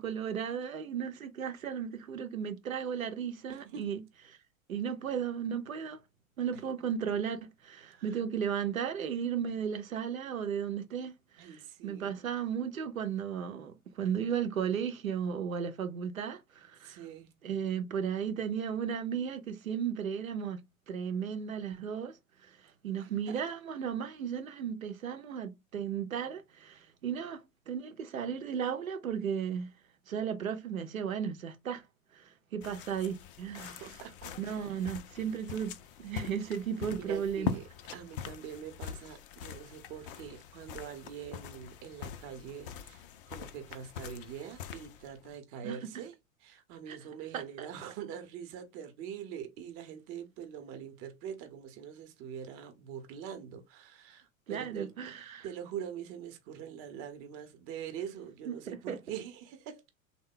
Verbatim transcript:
colorada y no sé qué hacer, te juro que me trago la risa y, y no puedo, no puedo, no lo puedo controlar. Me tengo que levantar e irme de la sala o de donde esté. Ay, Me sí, pasaba mucho cuando, cuando iba al colegio o a la facultad. sí. Eh, por ahí tenía una amiga que siempre éramos tremendas las dos y nos mirábamos nomás y ya nos empezamos a tentar y no, tenía que salir del aula porque ya la profe me decía, bueno, ya está, ¿qué pasa ahí? No, no, siempre tuve ese tipo de Mira problemas. que a mí también me pasa, yo no sé por qué, cuando alguien en la calle como que trastabillea y trata de caerse, a mí eso me genera una risa terrible y la gente pues lo malinterpreta como si uno se estuviera burlando. Pero Claro. te, te lo juro, a mí se me escurren las lágrimas de ver eso, yo no sé por qué.